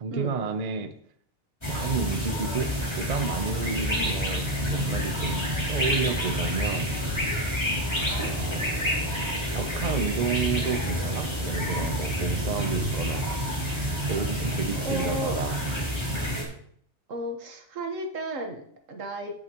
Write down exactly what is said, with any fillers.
단기간 음. 안에 많이 움직이고 보다 많이 움직이는 거 몇 가지 좀 떠올려 보자면 격한 운동도 괜찮아? 예를 들어 뭐 몸싸움을 있거나 거기서 부딪히다가 어, 한 일단 나